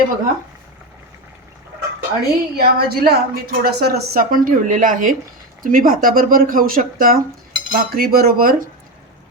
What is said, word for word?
बघा. आणि या भाजीला मी थोडासा रस्सा पण ठेवलेला आहे. तुम्ही भाताबरोबर खाऊ शकता, भाकरी बरोबर,